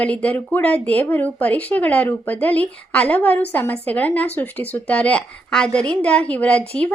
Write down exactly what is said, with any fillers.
ಗಳಿದ್ದರೂ ಕೂಡ ದೇವರು ಪರೀಕ್ಷೆಗಳ ರೂಪದಲ್ಲಿ ಹಲವಾರು ಸಮಸ್ಯೆಗಳನ್ನು ಸೃಷ್ಟಿಸುತ್ತಾರೆ. ಆದ್ದರಿಂದ ಇವರ ಜೀವನ